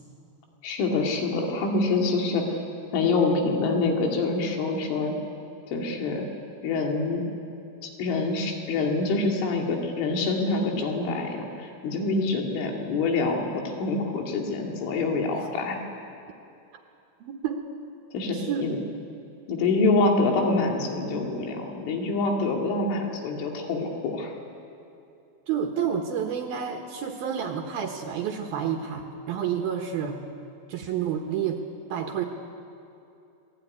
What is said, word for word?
是的，是的，他不是就是很有名的那个，就是说说，就是人人是人就是像一个人生就像个钟摆一样，你就一直在无聊和痛苦之间左右摇摆，就是是你你的欲望得到满足你就无聊，你的欲望得不到满足你就痛苦。就，但我记得那应该是分两个派系吧，一个是怀疑派，然后一个是就是努力摆脱